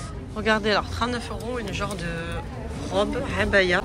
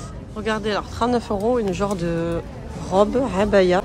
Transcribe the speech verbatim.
Regardez, alors trente-neuf euros, une genre de robe, abaya.